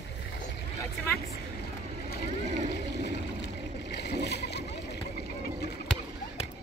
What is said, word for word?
Warte, Max.